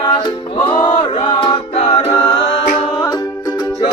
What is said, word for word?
Borak